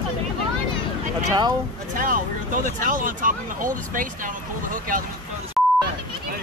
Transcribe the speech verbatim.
A towel? A towel. We're going to throw the towel on top. We're going to hold his face down and pull the hook out and throw this